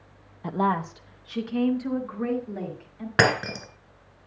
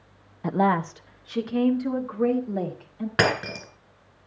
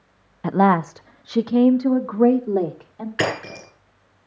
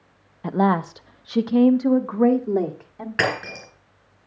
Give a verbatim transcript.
At last she came to a great lake, and